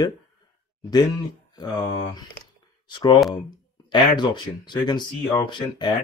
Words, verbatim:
then uh, scroll uh, ads option. So you can see option add.